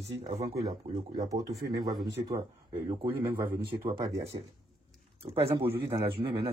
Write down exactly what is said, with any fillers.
ici, avant que la, le, la portefeuille même va venir chez toi, euh, le colis même va venir chez toi, pas D H L. Par exemple, aujourd'hui, dans la journée, maintenant,